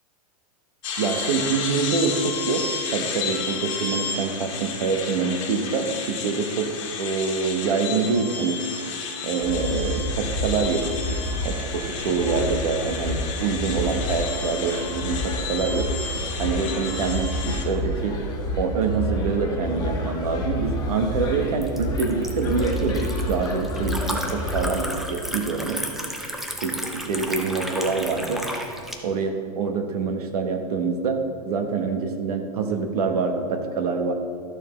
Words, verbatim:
Yeah, so İngilizce de çoktu. Tabii tabii burada tırmanıştan kastım kaya tırmanışıysa Türkiye'de çok e, yaygın değil. Hani e, patikalar yok. Açıkçası çoğu yerde zaten hani uygun olan kayaçlarda uygun patikalar yok. Hani yaşamı kendin oradaki o ön hazırlığı da kendin yapman lazım. Biz Ankara'dayken Türkiye'de birlikte bunu yapıyorduk. Zaten seyircimiz çok sağlam bir dönemi. Türkiye'de bir noktalar vardı. Oraya, orada tırmanışlar yaptığımızda zaten öncesinden hazırlıklar vardı, patikalar var.